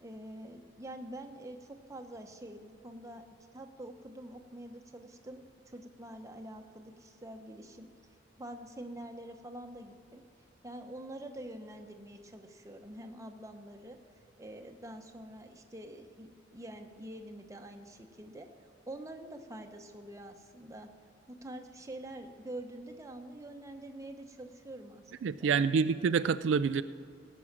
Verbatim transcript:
Ee, yani ben e, çok fazla şey bu konuda kitap da okudum, okumaya da çalıştım. Çocuklarla alakalı kişisel gelişim, bazı seminerlere falan da gittim. Yani onlara da yönlendirmeye çalışıyorum. Hem ablamları, e, daha sonra işte yeğen, yeğenimi de aynı şekilde. Onların da faydası oluyor aslında. Bu tarz bir şeyler gördüğünde devamlı yönlendirmeye de çalışıyorum Evet, aslında. yani birlikte de katılabilir.